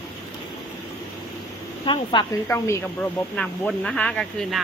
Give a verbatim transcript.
ทั้งฝักถึงต้องมีกับระบบน้ำวนนะคะก็คือน้ำ